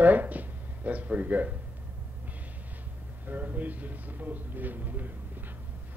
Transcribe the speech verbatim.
Right? That's pretty good. Or at least it's supposed to be in the wind.